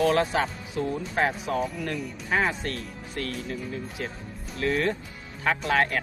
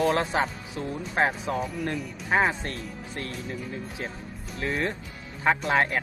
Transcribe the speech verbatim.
โทรศัพท์ศูนย์ แปด สอง หนึ่ง ห้า สี่ สี่ หนึ่ง หนึ่ง เจ็ดหรือทักไลน์แอด